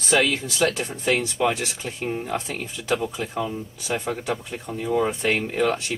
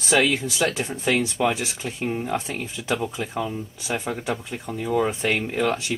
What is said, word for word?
So you can select different themes by just clicking. I think you have to double click on, so if I could double click on the Aura theme, it will actually